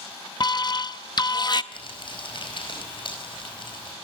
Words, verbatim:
(no speech)